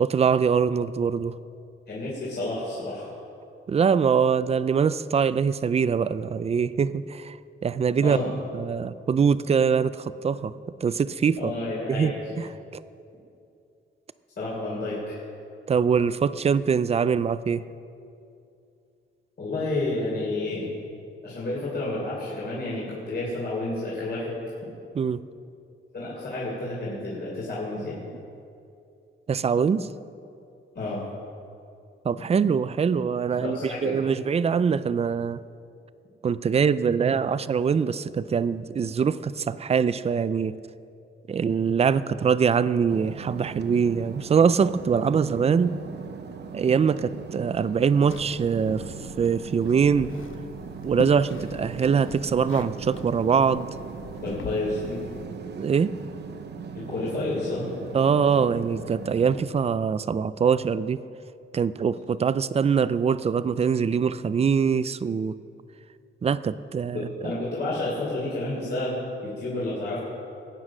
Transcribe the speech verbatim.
وطلع لي أرنولد برضه. كان نفسي في صلاح الصراحة. لا، ما هو ده لمن استطاع إليه سبيلا بقى، يعني إيه. إحنا لينا اه آه، حدود كده لا نتخطاها. أنت نسيت فيفا. اه دي حقيقة. صراحة فان دايك. طب والفوت شامبيونز عامل معاك إيه؟ والله يعني عشان بقالي فترة ما بلعبش كمان، يعني كنت جايب سبعة وينز آخر واحد. مم. أنا أقصى حاجة جبتها كانت التسعة وينز يعني. تسعة وينز؟ اه طب حلو حلو، أنا يعني أقصى مش حاجة أنا مش جبتها. بعيد عنك. أنا كنت جايب اللي هي عشرة وين، بس كانت يعني الظروف كانت سامحالي شوية يعني. اللعبة كانت راضية عني حبة حلوين يعني، بس أنا أصلا كنت بلعبها زمان أيام ما كانت أربعين ماتش في في يومين، ولازم عشان تتأهلها تكسب أربع ماتشات ورا بعض. كواليفايرز دي. إيه؟ الكواليفايرز اه. آه آه، يعني كانت أيام فيفا سبعتاشر دي. كانت كنت قاعد أستنى الريوردز لغاية ما تنزل يوم الخميس و... لا كانت. انا كنت بعشق الفتره دي كمان بسبب يوتيوبر لو تعرفه.